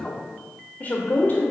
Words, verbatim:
I shall go to